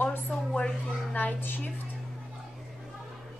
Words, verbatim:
also working night shift.